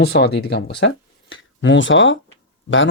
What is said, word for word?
Musa dedik ambosa. Musa